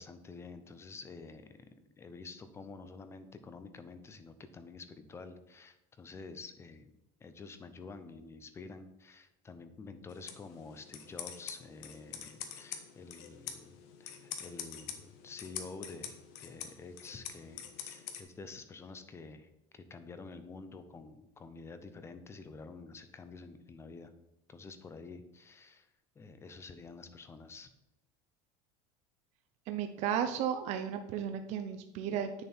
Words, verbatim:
bastante bien. Entonces eh, he visto cómo no solamente económicamente, sino que también espiritual. Entonces eh, ellos me ayudan y me inspiran. También mentores como Steve Jobs, eh, el, el C E O de, de X, que es de estas personas que, que cambiaron el mundo con, con ideas diferentes y lograron hacer cambios en, en la vida. Entonces por ahí eh, eso serían las personas. En mi caso hay una persona que me inspira, que